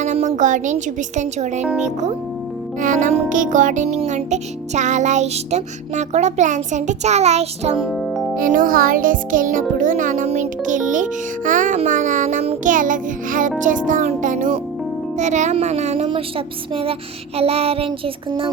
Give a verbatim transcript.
నానమ్మ గార్డెన్ చూపిస్తాను చూడండి మీకు. నానమ్మకి గార్డెనింగ్ అంటే చాలా ఇష్టం, నాకు కూడా ప్లాంట్స్ అంటే చాలా ఇష్టం. నేను హాలిడేస్కి వెళ్ళినప్పుడు నానమ్మ ఇంటికి వెళ్ళి మా నానమ్మకి అలా హెల్ప్ చేస్తూ ఉంటాను. సరే మా నానమ్మ స్టెప్స్ మీద ఎలా అరేంజ్ చేసుకుందాం